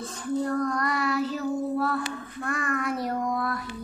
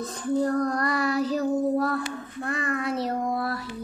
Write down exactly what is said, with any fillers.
Bismillahirrahmanirrahim.